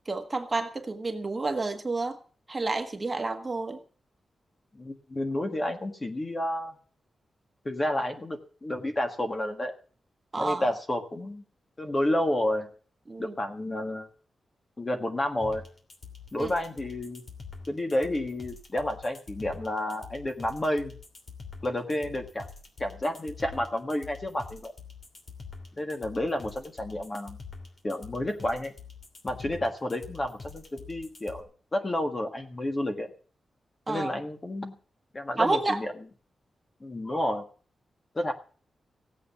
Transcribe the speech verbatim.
Kiểu, tham quan các thứ miền núi bao giờ chưa? Hay là anh chỉ đi Hạ Long thôi? Miền núi thì anh cũng chỉ đi ờ, thực ra là anh cũng được được đi Tà Xùa một lần đấy. Anh đi Tà Ờ, Xùa cũng tương đối lâu rồi, được ừm, khoảng ờ, gần một năm rồi. Đối ừm, với anh thì chuyến đi đấy thì đem lại cho anh kỷ niệm là anh được ngắm mây, lần đầu tiên anh được cảm cảm giác như chạm mặt vào mây ngay trước mặt như vậy. Thế nên là đấy là một trong những trải nghiệm mà kiểu mới nhất của anh ấy. Mà chuyến đi Tà Xùa đấy cũng là một trong những chuyến đi kiểu rất lâu rồi anh mới đi du lịch ấy, cho nên là ờ, anh cũng đem lại háo rất nhiều hức kỷ ạ. niệm. Ừ, đúng rồi, rất hào